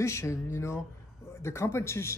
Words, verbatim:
You know, the competition